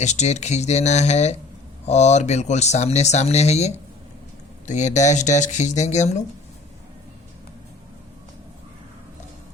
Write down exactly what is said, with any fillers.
Straight खींच देना है और बिल्कुल सामने सामने है ये, तो ये डैश डैश खींच देंगे हम लोग।